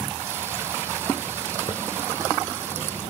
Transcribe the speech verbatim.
(no speech)